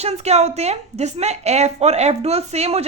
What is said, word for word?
क्या होते हैं जिसमें एफ और एफ डुअल सेम हो